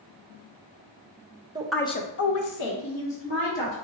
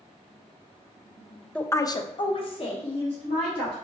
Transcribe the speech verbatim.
So I shall always say he used my daughter